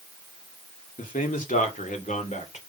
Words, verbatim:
The famous doctor had gone back to